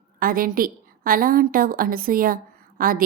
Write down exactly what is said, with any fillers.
అదేంటి అలా అంటావు అనసూయ? ఆ